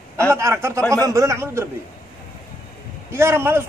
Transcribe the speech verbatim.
amaad aragtarta qofan badan amal u darbiyo igara malas